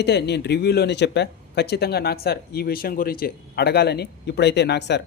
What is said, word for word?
అయితే నేను రివ్యూలోనే చెప్పా ఖచ్చితంగా నాకు సార్ ఈ విషయం గురించి అడగాలని. ఇప్పుడైతే నాకు సార్